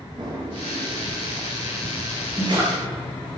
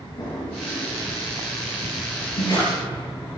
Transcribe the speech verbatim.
(no speech)